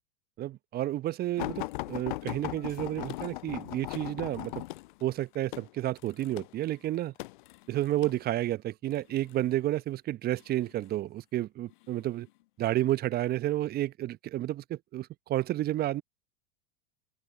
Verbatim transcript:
मतलब और ऊपर से मतलब अ, कहीं न कहीं जैसे मुझे लगता है ना कि ये चीज़ ना मतलब हो सकता है सबके साथ होती नहीं होती है, लेकिन ना जैसे उसमें वो दिखाया गया था कि ना एक बंदे को ना सिर्फ़ उसकी ड्रेस चेंज कर दो, उसके अ, मतलब दाढ़ी मूँछ हटाने से वो एक र क मतलब उसके उस कौन से रीजन में आदमी